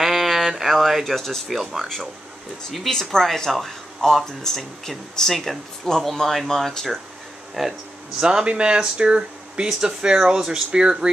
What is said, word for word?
and Allied Justice Field Marshal. It's, you'd be surprised how often this thing can sink a level nine monster. At Zombie Master, Beast of Pharaohs or Spirit Reaper.